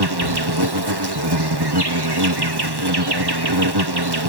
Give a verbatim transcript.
(no speech)